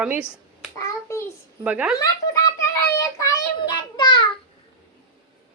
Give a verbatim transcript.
promise बघा